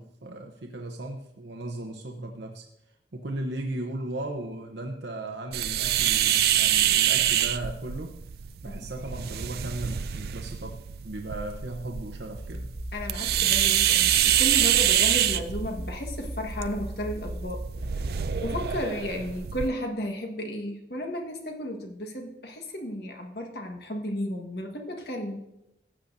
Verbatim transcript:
في كذا صنف وانظم السفره بنفسي، وكل اللي يجي يقول واو ده انت عامل الاكل يعني الاكل ده كله، بحسها طبعا تجربه كامله مش بس طبعا بيبقى فيها حب وشغف كده. انا معاك كده، كل مره بجهز العزومه بحس بفرحه وانا بختار الاطباق، بفكر يعني كل حد هيحب ايه، ولما الناس تاكل وتتبسط بحس اني عبرت عن حبي ليهم من غير ما اتكلم.